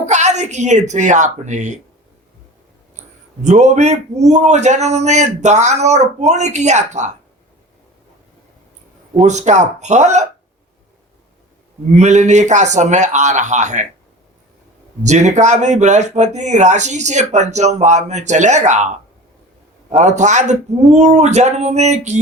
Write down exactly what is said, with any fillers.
कार्य किए थे आपने, जो भी पूर्व जन्म में दान और पुण्य किया था, उसका फल मिलने का समय आ रहा है। जिनका भी बृहस्पति राशि से पंचम भाव में चलेगा, अर्थात पूर्व जन्म में